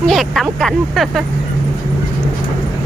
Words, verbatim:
แยกตำกัน